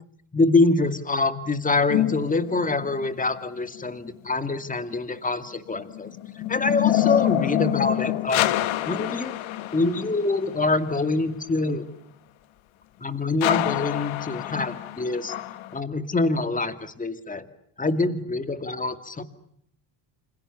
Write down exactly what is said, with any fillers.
The dangers of desiring to live forever without understand, understanding the consequences. And I also read about it. Um, when you when you are going to um, when you are going to have this um, eternal life, as they said, I did read about some.